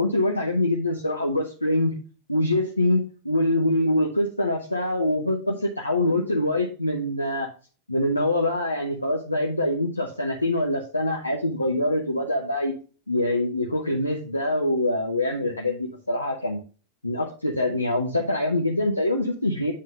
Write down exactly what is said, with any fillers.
وانت الوقت عجبني جدا الصراحه، وجاس سبرينج وجيسي وال... وال... والقصه نفسها وقصه تحول والتر وايت من من ان هو بقى يعني خلاص ده هيبدا يموت في سنتين ولا في سنه، حياته اتغيرت وبدا بقى يكوك الميس ده و... ويعمل الحاجات دي. فالصراحه كان من اكتر يعني هو مسلسل عجبني جدا. تقريبا ما شفتش غير